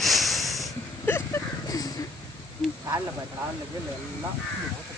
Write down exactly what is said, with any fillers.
காலில் பார்த்தா காலில் எல்லாம்